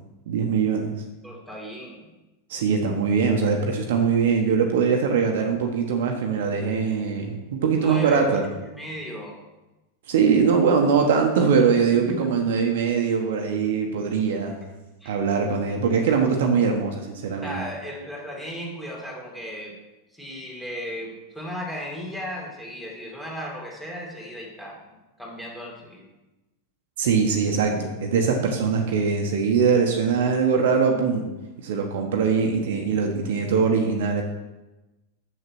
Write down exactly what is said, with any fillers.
diez millones. Pero está bien. Sí, está muy bien, o sea, el precio está muy bien. Yo le podría hasta regalar un poquito más, que me la deje un poquito más Nueve, ocho barata. y medio. Sí, no, bueno, no tanto, pero yo digo que como en nueve y medio por ahí podría hablar con él. Porque es que la moto está muy hermosa, O sinceramente. sea, el- la, la tiene bien cuidada, o sea, como que si le suena la cadenilla, enseguida. Si le suena lo que sea, enseguida y está cambiando enseguida. Sí, sí, exacto. Es de esas personas que enseguida le suena algo raro, pum, y se lo compra bien y tiene, y lo, y tiene todo original.